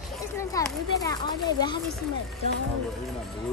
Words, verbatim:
It's been time. We've been out all day. We haven't seen my dog.